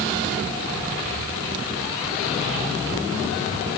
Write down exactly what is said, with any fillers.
(no speech)